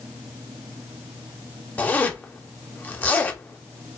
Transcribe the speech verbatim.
(no speech)